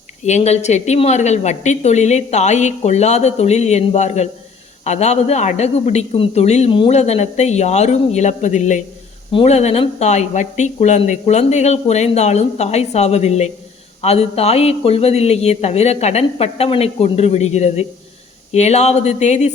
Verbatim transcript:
எங்கள் செட்டிமார்கள் வட்டி தொழிலை தாயை கொள்ளாத தொழில் என்பார்கள். அதாவது அடகு பிடிக்கும் தொழில் மூலதனத்தை யாரும் இழப்பதில்லை. மூலதனம் தாய், வட்டி குழந்தை. குழந்தைகள் குறைந்தாலும் தாய் சாவதில்லை. அது தாயை கொள்வதில்லையே தவிர கடன் பட்டவனை கொன்று விடுகிறது. ஏழாவது தேதி